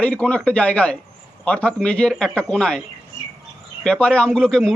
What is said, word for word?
বাড়ির কোনো একটা জায়গায় অর্থাৎ মেঝের একটা কোনায় পেপারে আমগুলোকে